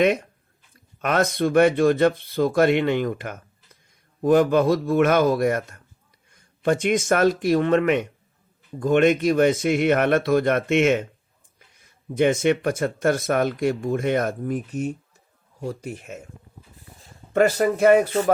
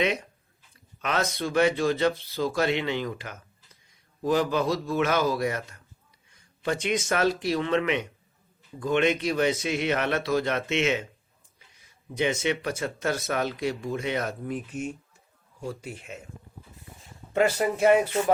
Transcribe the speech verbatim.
आज सुबह जोसेफ सोकर ही नहीं उठा। वह बहुत बूढ़ा हो गया था। पच्चीस साल की उम्र में घोड़े की वैसी ही हालत हो जाती है जैसे पचहत्तर साल के बूढ़े आदमी की होती है। प्रश्न संख्या एक सौ